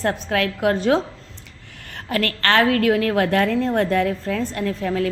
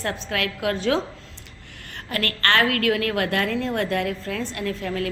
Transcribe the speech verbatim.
subscribe કરજો અને આ વિડીયોને વધારે ને વધારે ફ્રેન્ડ્સ અને ફેમિલી